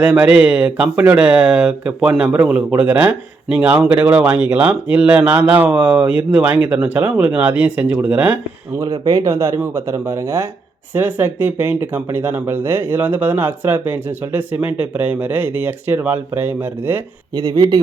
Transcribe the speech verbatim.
அதே மாதிரி கம்பெனியோட ஃபோன் நம்பர் உங்களுக்கு கொடுக்குறேன், நீங்கள் அவங்ககிட்ட கூட வாங்கிக்கலாம். இல்லை நான் தான் இருந்து வாங்கி தரணும் வச்சாலும் உங்களுக்கு நான் அதையும் செஞ்சு கொடுக்குறேன். உங்களுக்கு பெயிண்ட் வந்து அறிமுகப்படுத்துகிறேன் பாருங்கள். சிவசக்தி பெயிண்ட் கம்பெனி தான் நம்மளுது. இதில் வந்து பார்த்தீங்கன்னா அக்ஸ்ரா பெயிண்ட்ஸ்னு சொல்லிட்டு சிமெண்ட் ப்ரைமரு, இது எக்ஸ்டீரியர் வால் ப்ரைமர். இது இது வீட்டுக்கு